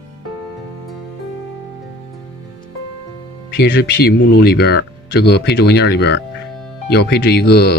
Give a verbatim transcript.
P H P 目录里边，这个配置文件里边要配置一个